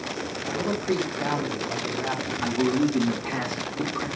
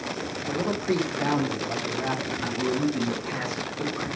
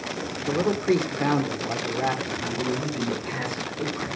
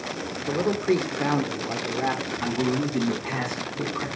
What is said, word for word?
The little creek bounded like a raft on the image in the past footprint.